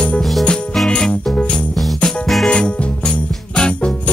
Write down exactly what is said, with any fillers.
(no speech)